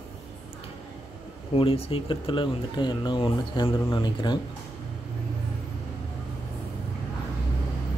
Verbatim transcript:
கூடிய சீக்கிரத்தில் வந்துட்டு எல்லாம் ஒன்று சேர்ந்துரும்னு நினைக்கிறேன்.